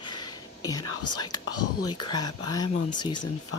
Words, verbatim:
And I was like, holy crap, I am on season five.